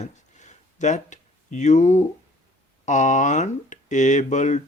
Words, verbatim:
that you aren't able